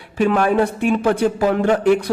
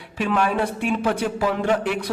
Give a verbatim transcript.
फिर माइनस तीन पचे पंद्रह, एक सौ